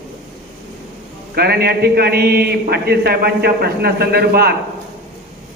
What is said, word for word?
कारण या ठिकाणी पाटील साहेबांच्या प्रश्नासंदर्भात